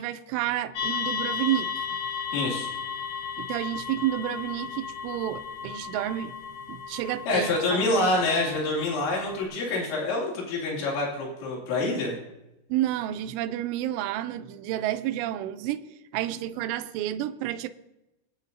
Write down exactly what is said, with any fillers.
vai ficar em Dubrovnik. Isso. Então a gente fica em Dubrovnik, tipo, a gente dorme, chega até... É, a gente vai dormir lá, né? A gente vai dormir lá e no outro dia que a gente vai... É o outro dia que a gente já vai pro, pro, pra ilha? Não, a gente vai dormir lá no dia dez pro dia onze. A gente tem que acordar cedo pra, tipo,